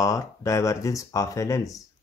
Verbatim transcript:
or divergence of a lens.